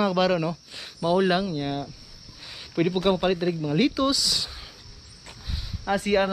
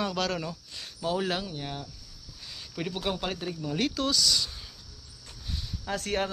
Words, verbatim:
mga kabaro no, maulang nya pwede po ka mapalit diri mga litos. Ah, C R